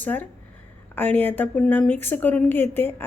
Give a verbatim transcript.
आणि आता पुन्हा मिक्स करून घेते.